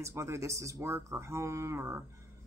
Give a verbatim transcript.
whether this is work or home or